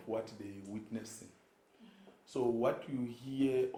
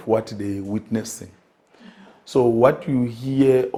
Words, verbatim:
what they're witnessing. So what you hear